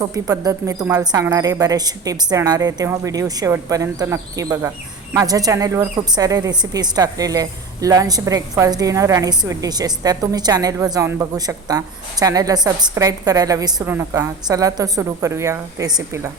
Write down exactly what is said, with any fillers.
सोपी पद्धत मी तुम्हाला सांगणार आहे, बरेचसे टिप्स देणार आहे, तेव्हा व्हिडिओ शेवटपर्यंत नक्की बघा। माझ्या चॅनेलवर खूप सारे रेसिपीज टाकलेले आहे, लंच, ब्रेकफास्ट, डिनर आणि स्वीट डिशेस, त्या तुम्ही चॅनेलवर जाऊन बघू शकता। चॅनेलला सबस्क्राईब करायला विसरू नका। चला तर सुरू करूया रेसिपीला।